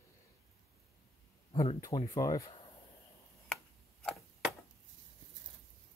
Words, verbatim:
one hundred twenty-five.